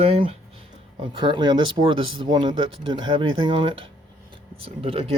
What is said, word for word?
Same. I'm currently on this board. This is the one that didn't have anything on it. It's, but again,